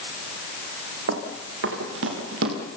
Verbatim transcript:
(no speech)